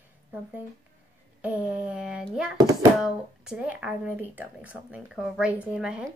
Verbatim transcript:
something. And yeah, so today I'm going to be dumping something crazy in my head.